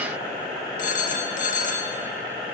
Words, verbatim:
(no speech)